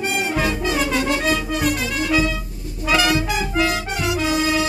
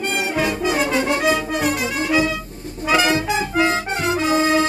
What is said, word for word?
(no speech)